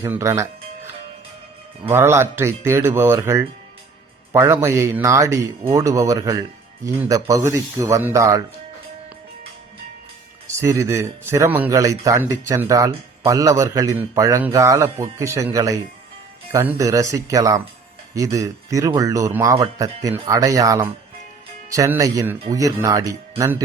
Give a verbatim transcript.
கின்றன. வரலாற்றை தேடுபவர்கள், பழமையை நாடி ஓடுபவர்கள் இந்த பகுதிக்கு வந்தால், சிறிது சிரமங்களை தாண்டி சென்றால் பல்லவர்களின் பழங்கால பொக்கிஷங்களை கண்டு ரசிக்கலாம். இது திருவள்ளூர் மாவட்டத்தின் அடையாளம், சென்னையின் உயிர் நாடி. நன்றி.